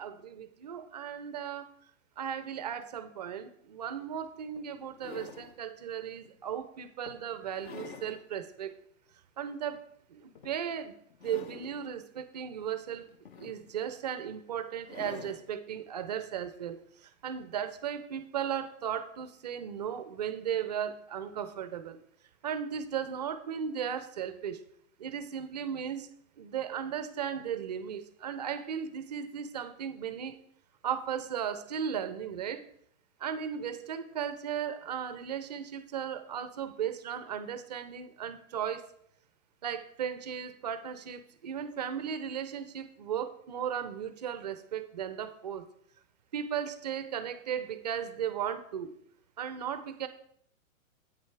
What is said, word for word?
agree with you, and uh, I will add some point. One more thing about the western culture is how people the value self-respect, and the way they believe respecting yourself is just as important as respecting others as well. And that's why people are taught to say no when they were uncomfortable. And this does not mean they are selfish, it is simply means they understand their limits. And I feel this is the something many of us uh, still learning, right? And in western culture, uh, relationships are also based on understanding and choice, like friendships, partnerships, even family relationship work more on mutual respect than the force. People stay connected because they want to, and not because